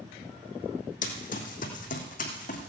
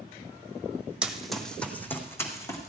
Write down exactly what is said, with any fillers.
(no speech)